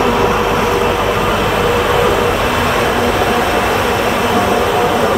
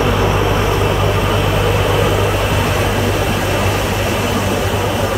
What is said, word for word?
(no speech)